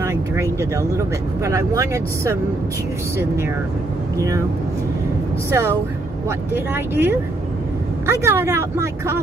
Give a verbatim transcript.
I drained it a little bit, but I wanted some juice in there, you know. So what did I do? I got out my coffee